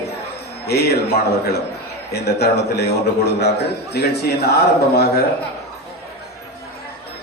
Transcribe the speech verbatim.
AL மாணவர்களும் இந்த தருணத்திலே ஒன்று கூடுகிறார்கள். நிகழ்ச்சியின் ஆரம்பமாக